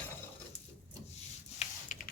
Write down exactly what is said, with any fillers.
(no speech)